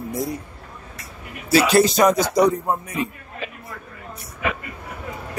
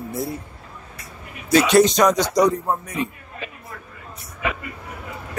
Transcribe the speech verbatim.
Midi. Did K-Shine just thirty-one Midi?